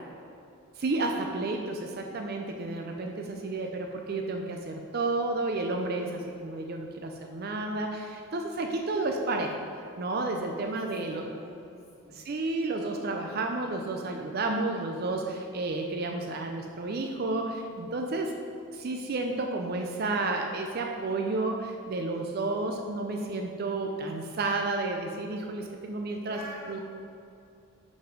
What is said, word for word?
Sí, hasta pleitos, exactamente, que de repente es así de, pero ¿por qué yo tengo que hacer todo? Y el hombre es así como de, yo no quiero hacer nada. Entonces aquí todo es parejo, ¿no? Desde el tema de lo, sí, los dos trabajamos, los dos ayudamos, los dos eh, criamos a nuestro hijo. Entonces sí siento como esa, ese apoyo de los dos, no me siento cansada de decir, híjole, es que tengo mientras